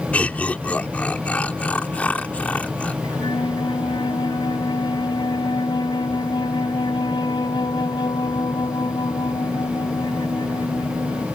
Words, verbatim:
(no speech)